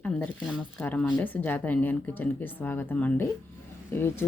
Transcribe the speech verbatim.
అందరికీ నమస్కారం అండి. సుజాత ఇండియన్ కిచెన్కి స్వాగతం అండి. ఇవి చూ